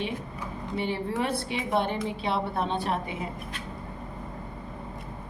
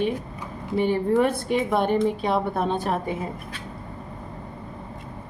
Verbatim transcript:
मेरे व्यूअर्स के बारे में क्या बताना चाहते हैं।